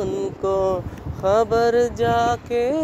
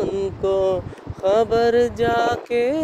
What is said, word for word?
उनको खबर जाके